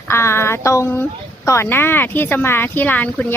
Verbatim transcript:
อ่าตรงก่อนหน้าที่จะมาที่ร้านคุณ